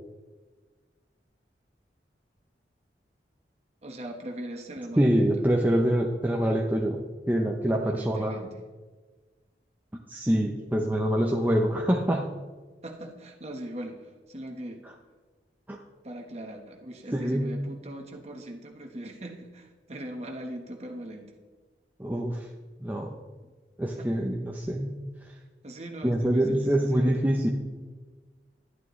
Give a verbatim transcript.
O sea, prefieres tener más Sí, lentitud. prefiero tener, tener más aliento yo que la, que la Más persona. inteligente. Sí, pues menos mal es un juego. No, sí, bueno, sino que para aclarar, uy, el diecinueve Sí, punto ocho por ciento prefiere tener mal aliento permanente. uf, no, es que no sé. Sí, no, es Pienso que es, difícil, es es muy cierto. difícil.